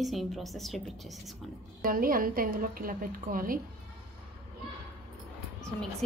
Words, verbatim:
Same process repeat చేసేసుకోండి. అంతే ఇందులోకి ఇలా పెట్టుకోవాలి. So mixie